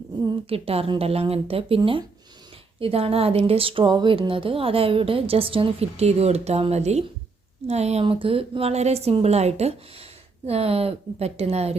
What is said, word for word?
കിട്ടാറുണ്ടല്ലോ അങ്ങനത്തെ. പിന്നെ ഇതാണ് അതിൻ്റെ സ്ട്രോ വരുന്നത്. അതവിടെ ജസ്റ്റ് ഒന്ന് ഫിറ്റ് ചെയ്ത് കൊടുത്താൽ മതി. നമുക്ക് വളരെ സിമ്പിളായിട്ട് പറ്റുന്ന ഒരു